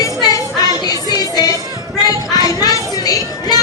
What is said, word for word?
sickness and diseases break and nastily